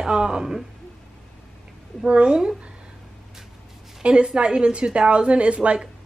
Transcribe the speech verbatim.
um room, and it's not even two thousand, it's like